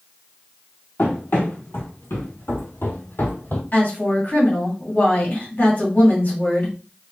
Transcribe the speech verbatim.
As for criminal, why, that's a woman's word.